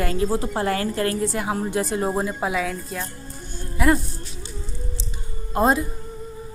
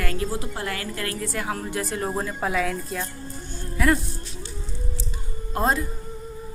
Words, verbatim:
जाएंगे, वो तो पलायन करेंगे जैसे हम जैसे लोगों ने पलायन किया है ना। और